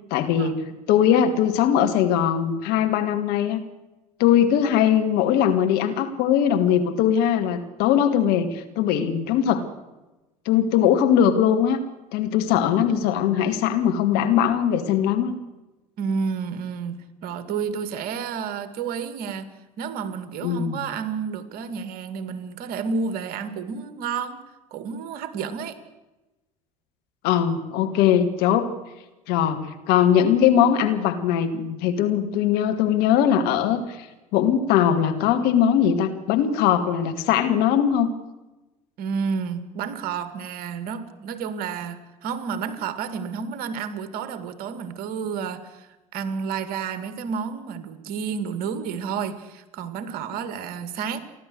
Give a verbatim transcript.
Tại vì tôi á, tôi sống ở Sài Gòn hai ba năm nay á, tôi cứ hay mỗi lần mà đi ăn ốc với đồng nghiệp của tôi ha là tối đó tôi về tôi bị trống thật, tôi tôi ngủ không được luôn á, cho nên tôi sợ lắm, tôi sợ ăn hải sản mà không đảm bảo vệ sinh lắm á. Ừm, ừm. Rồi tôi tôi sẽ ờ, chú ý nha. Nếu mà mình kiểu Ừ. không có ăn được ở nhà hàng thì mình có thể mua về ăn cũng ngon, cũng hấp dẫn ấy. Ờ, ok, chốt. Rồi, còn những cái món ăn vặt này thì tôi tôi nhớ tôi nhớ là ở Vũng Tàu là có cái món gì ta? Bánh khọt là đặc sản của nó đúng không? Ừm, bánh khọt nè, nó nói chung là không, mà bánh khọt á thì mình không có nên ăn buổi tối đâu, buổi tối mình cứ ờ, ăn lai rai mấy cái món mà đồ chiên đồ nướng thì thôi, còn bánh khọt á là sáng